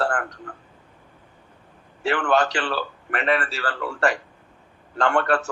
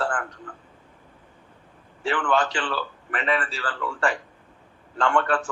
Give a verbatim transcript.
అంటున్నాను. దేవుని వాక్యంలో మెండైన దీవెనలు ఉంటాయి. నమ్మకత్వం